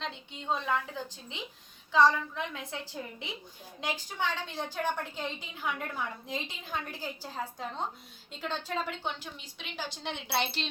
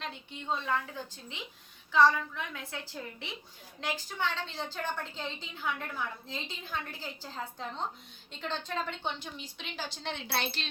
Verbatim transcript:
అది key hole లాంటిది వచ్చింది. కావాలనుకున్న మెసేజ్ చేయండి. నెక్స్ట్ మేడం ఇది వచ్చేటప్పటికి ఎయిటీన్ హండ్రెడ్ మేడం, ఎయిటీన్ హండ్రెడ్కే ఇచ్చేసేస్తాను. ఇక్కడ వచ్చేటప్పటికి కొంచెం మిస్ ప్రింట్ వచ్చింది, అది డ్రై క్లీన్